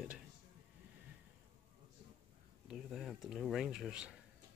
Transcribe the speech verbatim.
Look at that, the new Rangers.